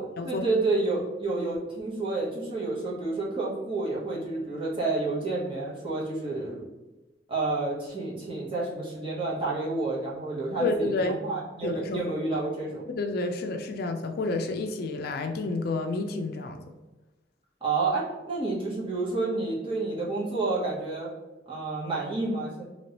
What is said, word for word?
能对对对，有有有听说诶，就是有时候，比如说客户也会，就是比如说在邮件里面说，就是呃，请请在什么时间段打给我，然后留下对自己的电对对，话。你有你有的时候，你有没有遇到过这种？对对对，是的，是这样子，或者是一起来定一个 meeting 这样子。哦，哎，那你就是比如说你对你的工作感觉呃满意吗？现